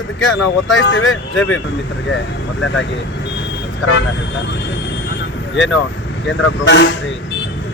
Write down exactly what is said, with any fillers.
ಅದಕ್ಕೆ ನಾವು ಒತ್ತಾಯಿಸ್ತೀವಿ. ಜೈ ಭೀಮ್. ಮಿತ್ರರಿಗೆ ಮೊದಲನೇದಾಗಿ ನಮಸ್ಕಾರವನ್ನು ಹೇಳ್ತಾ, ಏನು ಕೇಂದ್ರ ಗೃಹ ಮಂತ್ರಿ